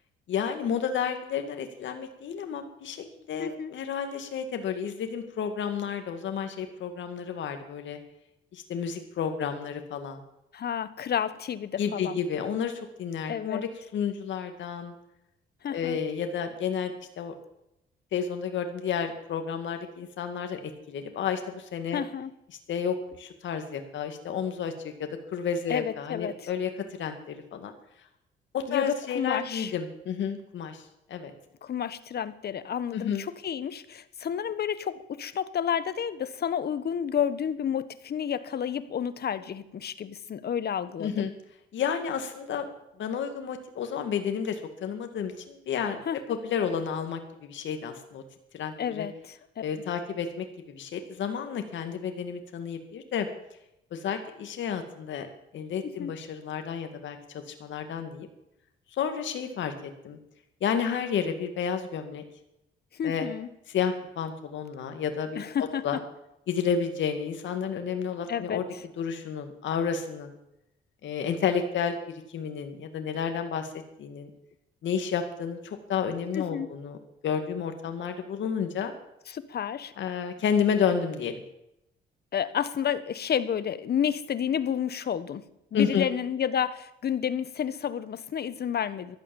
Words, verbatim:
Yani, moda dergilerinden etkilenmek değil ama bir Hı şekilde hı. herhâlde şey de, böyle, izlediğim programlarda, o zaman şey programları vardı, böyle, işte, müzik programları falan. Ha, Kral TV'de Gibi, falan. gibi. Onları çok dinlerdim. Oradaki Evet. sunuculardan, Hı hı. eee, ya da genel, işte, o televizyonda gördüğüm diğer programlardaki insanlardan etkilenip, "A, işte, bu Hı sene, hı. işte, yok şu tarz yaka, işte, omzu açık ya da kruvaze Evet, yaka." Hani, evet. öyle yaka trendleri falan. O Ya tarz da şeyler kumaş. giydim. Hı hı, kumaş. Evet. Kumaş trendleri, Hı anladım. hı. Çok iyiymiş. Sanırım, böyle, çok uç noktalarda değil de sana uygun gördüğün bir motifini yakalayıp onu tercih etmiş gibisin. Öyle Hı hı. algıladım. Yani, aslında bana uygun motif o zaman bedenimi de çok tanımadığım için bir Hı yerde hı. popüler olanı almak gibi bir şeydi aslında. O t trendleri, Evet, eee, evet. takip etmek gibi bir şeydi. Zamanla kendi bedenimi tanıyıp bir de özellikle iş hayatında elde Hı ettiğim hı. başarılardan ya da belki çalışmalardan diyeyim, sonra şeyi fark ettim. Yani, her yere bir beyaz gömlek Hı ve hı. siyah bir pantolonla ya da bir kotla gidilebileceğini, insanların önemli olan, hani, Evet. oradaki duruşunun, aurasının, eee, entelektüel birikiminin ya da nelerden bahsettiğinin, ne iş yaptığının çok daha Hı önemli hı. olduğunu gördüğüm ortamlarda bulununca, Süper. eee, kendime döndüm diyelim. Eee, aslında şey, böyle, ne istediğini bulmuş oldun. Hı hı. Birilerinin ya da gündemin seni savurmasına izin vermedin.